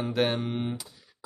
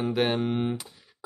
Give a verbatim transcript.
And um,